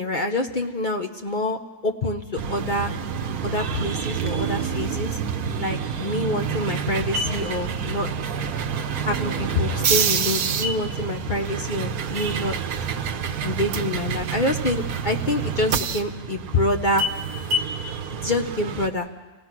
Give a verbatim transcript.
right? I just think now it's more open to other other places or other phases, like me wanting my privacy or not having people staying alone, me wanting my privacy or me not invading in my life. I just think I think it just became a broader it just became broader.